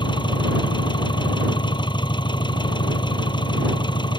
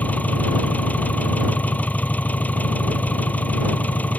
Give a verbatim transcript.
(no speech)